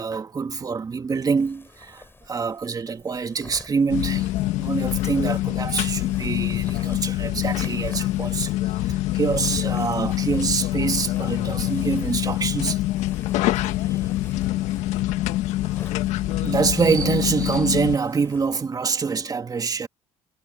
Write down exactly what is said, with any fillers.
uh, good for rebuilding because it requires disagreement. Not everything that collapses should be reconstructed exactly as it was. Chaos uh, clears space, but it doesn't give instructions. That's where intention comes in. Uh, people often rush to establish